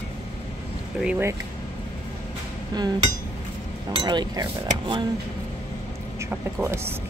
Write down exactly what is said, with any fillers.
Three wick. Hmm. Don't really care for that one. Tropical Escape.